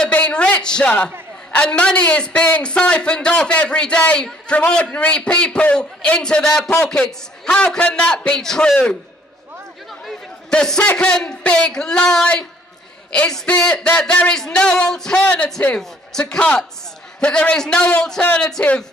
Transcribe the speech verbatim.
being richer, and money is being siphoned off every day from ordinary people into their pockets. How can that be true? The second big lie is the, that there is no alternative to cuts, that there is no alternative